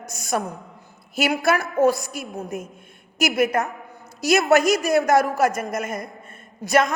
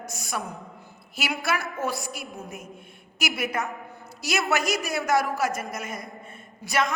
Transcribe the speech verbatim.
समूह। हिमकण ओस की बूंदें कि बेटा ये वही देवदारू का जंगल है जहाँ